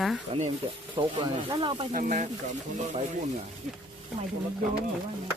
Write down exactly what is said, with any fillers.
อันนี้มันจะโซกเลยแล้วเราไปทำไมไปพุ่นไงหมายถึงโยนหรือว่าไง